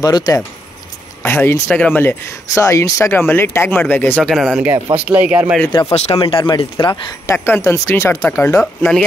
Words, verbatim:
ಬರುತ್ತೆ ಇನ್ಸ್ಟಾಗ್ರಾಮಲ್ಲಿ. ಸೊ ಆ ಇನ್ಸ್ಟಾಗ್ರಾಮಲ್ಲಿ ಟ್ಯಾಗ್ ಮಾಡಬೇಕು ಗೈಸ್, ಓಕೆನಾ? ನನಗೆ ಫಸ್ಟ್ ಲೈಕ್ ಯಾರು ಮಾಡಿರ್ತೀರಾ, ಫಸ್ಟ್ ಕಮೆಂಟ್ ಯಾರು ಮಾಡಿರ್ತೀರಾ, ಟಕ್ ಅಂತ ಒಂದು ಸ್ಕ್ರೀನ್ಶಾಟ್ ತಗೊಂಡು ನನಗೆ